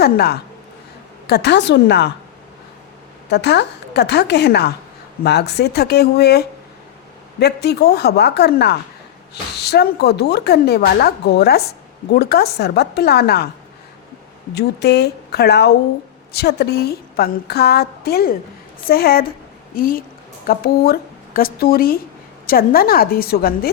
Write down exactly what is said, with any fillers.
करना, कथा सुनना तथा कथा कहना, मार्ग से थके हुए व्यक्ति को हवा करना, श्रम को दूर करने वाला गोरस गुड़ का शरबत पिलाना, जूते, खड़ाऊ, छतरी, पंखा, तिल, शहद, ईख, कपूर, कस्तूरी, चंदन आदि सुगंधित